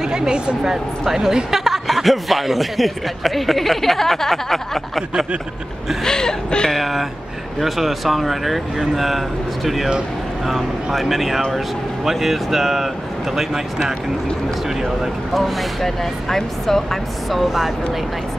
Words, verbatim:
I think I made some friends, finally. Finally. In this country. Okay, uh, you're also a songwriter. You're in the, the studio um, probably many hours. What is the the late night snack in, in the studio like? Oh my goodness, I'm so I'm so bad for late night